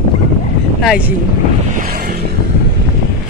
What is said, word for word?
Ai, gente.